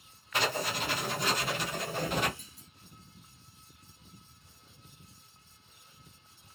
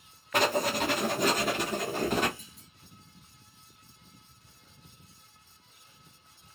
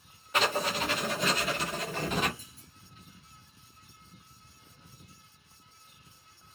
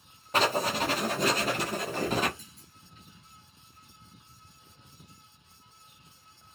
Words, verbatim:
(no speech)